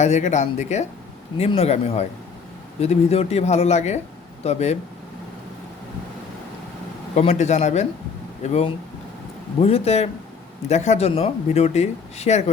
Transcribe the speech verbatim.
বাঁ থেকে ডান দিকে নিম্নগামী হয়। যদি ভিডিওটি ভালো লাগে তবে কমেন্টে জানাবেন এবং ভবিষ্যতে দেখার জন্য ভিডিওটি শেয়ার করে